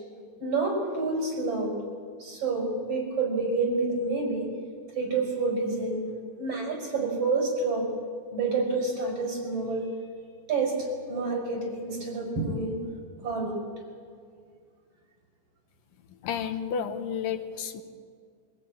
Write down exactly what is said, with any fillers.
Not too loud, so we could begin with maybe three to four design max for the first drop. Better to start a small test market instead of going all out. And bro, let's